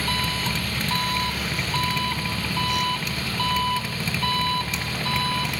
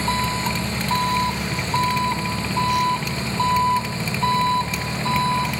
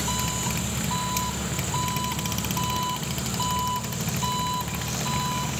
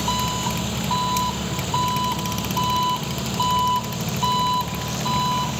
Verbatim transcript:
(no speech)